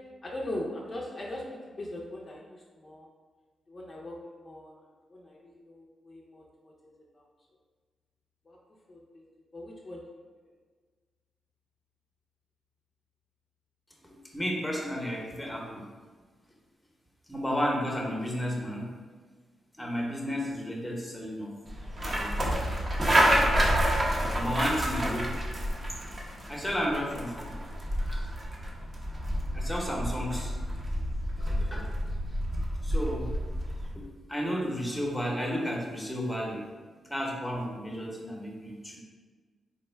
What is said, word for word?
I don't know. I'm just I just pick based on what I use more, the one I work with more, the one I really know way more more things about. So, but Apple phone basically. But which one do you prefer? Me personally, I prefer Apple. Number one, because I'm a businessman, and my business is related to selling of. Number one thing I do, I sell Android phones. I sell Samsungs. So I know the resale value. I look at the resale value. That's one of the major things that make me choose.